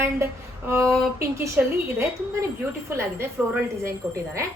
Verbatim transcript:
And ಪಿಂಕಿಶಲ್ಲಿ ಇದೆ. ತುಂಬಾ beautiful ಆಗಿದೆ, ಫ್ಲೋರಲ್ ಡಿಸೈನ್ ಕೊಟ್ಟಿದ್ದಾರೆ.